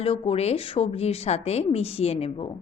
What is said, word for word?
ভালো করে সবজির সাথে মিশিয়ে নেব।